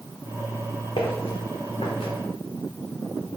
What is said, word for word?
(no speech)